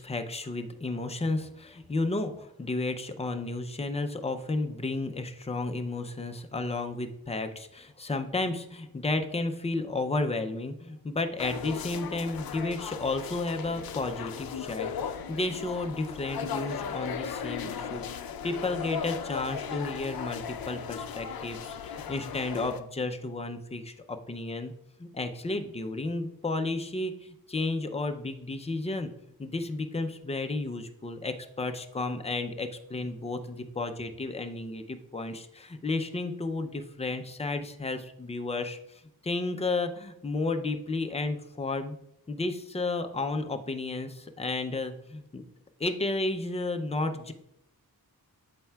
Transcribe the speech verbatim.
facts with emotions. You know, debates on news channels often bring strong emotions along with facts. Sometimes that can feel overwhelming, but at the same time, debates also have a positive side. They show different views on the same issue. People get a chance to hear multiple perspectives instead of just one fixed opinion. Actually, during policy change or big decision, this becomes very useful. Experts come and explain both the positive and negative points. Listening to different sides helps viewers think uh, more deeply and form this uh, own opinions. And uh, it is uh, not